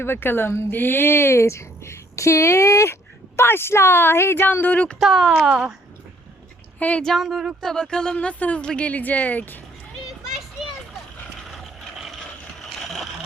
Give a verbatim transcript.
Bakalım. Bir, iki, başla. Heyecan dorukta. Heyecan dorukta. Bakalım nasıl hızlı gelecek.